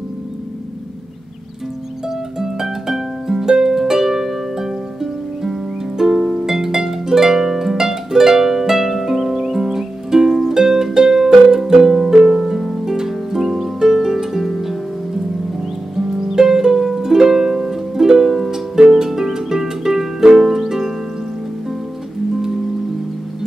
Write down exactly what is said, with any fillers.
(no speech)